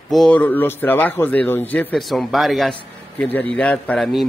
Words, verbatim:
por los trabajos de don Jefferson Vargas, que en realidad para mí